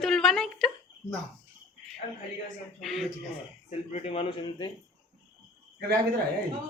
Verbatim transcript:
তুলবা না একটু? না আর খালি গাছ সেলিব্রিটি মানুষ এমনিতে